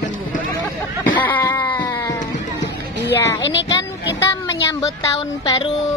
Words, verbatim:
Iya, ini kan kita menyambut tahun baru